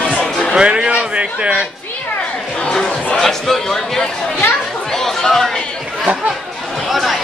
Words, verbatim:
Way to go, Victor. I spilled your beer? Yeah. Oh, sorry.